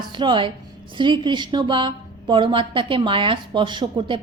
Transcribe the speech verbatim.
আশ্রয় শ্রীকৃষ্ণ বা পরমাত্মাকে মায়া স্পর্শ করতে